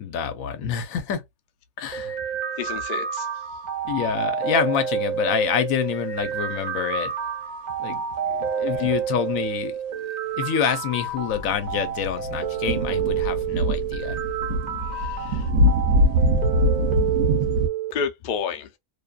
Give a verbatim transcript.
that one. Season six. Yeah, yeah, I'm watching it, but I, I didn't even like remember it. Like, if you told me, if you asked me who Laganja did on Snatch Game, I would have no idea. Good point.